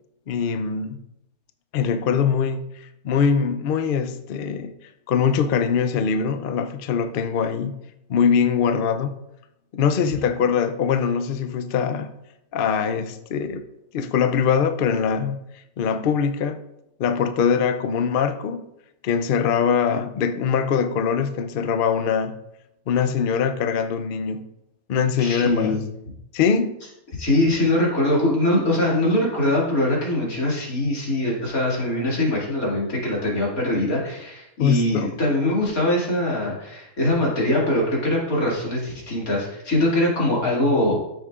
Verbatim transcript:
Y, mm, y recuerdo muy muy muy, este, con mucho cariño ese libro, a la fecha lo tengo ahí muy bien guardado. No sé si te acuerdas, o bueno, no sé si fuiste a a, este, escuela privada, pero en la en la pública, la portada era como un marco que encerraba de un marco de colores que encerraba una una señora cargando un niño, una señora embaraz Sí, ¿sí? sí, sí lo recuerdo. ju- No, o sea, no lo recordaba, pero ahora que lo mencionas, sí, sí. O sea, se me vino esa imagen a la mente que la tenía perdida. Y Justo. también me gustaba esa, esa materia, pero creo que era por razones distintas. Siento que era como algo